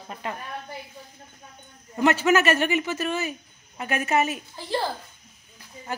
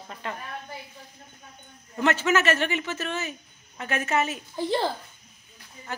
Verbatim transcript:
పట్టావు మర్చిపోయి నా గదిలోకి వెళ్ళిపోతారు ఆ గది ఖాళీ అయ్యో